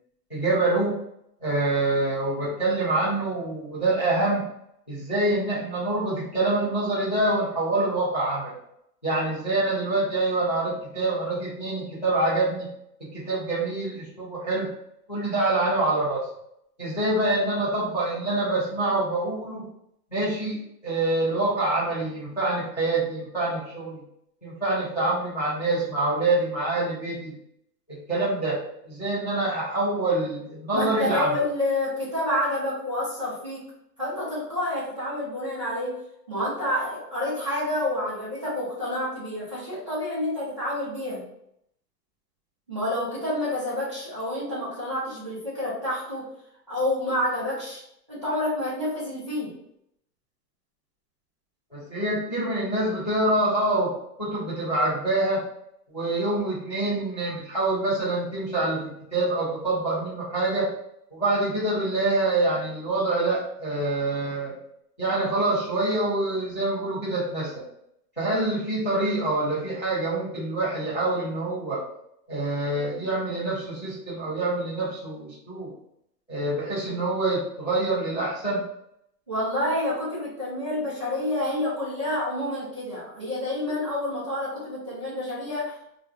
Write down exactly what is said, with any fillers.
إجابة له. آه وبتكلم عنه، وده الأهم. إزاي إن إحنا نربط الكلام النظري ده ونحوله لواقع عملي. يعني إزاي أنا دلوقتي، أيوه أنا قريت كتاب، قريت اتنين، الكتاب عجبني، الكتاب جميل، أسلوبه حلو، كل ده على عيني وعلى راسي. إزاي بقى إن أنا أطبق اللي أنا بسمعه وبقوله، ماشي، آه لواقع عملي ينفعني في حياتي، ينفعني في شغلي، ينفعني في تعاملي مع الناس، مع أولادي، مع أهل بيتي. الكلام ده ازاي ان انا احول ما انت النظري لو لعملي. الكتاب عجبك واثر فيك فانت تلقائي هتتعامل بناء عليه. ما هو انت قريت حاجه وعجبتك واقتنعت بيها فشيء طبيعي ان انت تتعامل بيها. ما هو لو الكتاب ما جذبكش او انت ما اقتنعتش بالفكره بتاعته او ما عجبكش انت عمرك ما هتنفذ اللي فيه. بس هي كتير من الناس بتقرا اه كتب بتبقى عاجباها، ويوم واتنين بتحاول مثلا تمشي على اللي في الكتاب او تطبق منه حاجة، وبعد كده بنلاقيها يعني الوضع لا، آه يعني خلاص شوية وزي ما بيقولوا كده اتنسى. فهل في طريقة ولا في حاجة ممكن الواحد يحاول ان هو آه يعمل لنفسه سيستم او يعمل لنفسه اسلوب، آه بحيث ان هو يتغير للأحسن؟ والله هي كتب التنمية البشرية هي كلها عموما كده، هي دايما أول ما تقرأ كتب التنمية البشرية